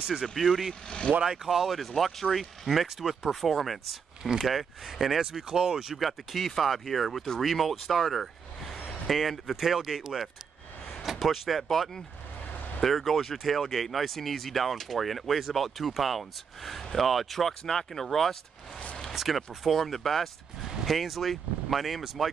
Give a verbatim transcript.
This is a beauty. What I call it is luxury mixed with performance. Okay, and as we close, you've got the key fob here with the remote starter and the tailgate lift. Push that button, there goes your tailgate, nice and easy down for you, and it weighs about two pounds. Uh, truck's not going to rust, it's going to perform the best. Hainsley, my name is Mike.